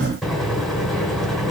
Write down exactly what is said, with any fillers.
(no speech)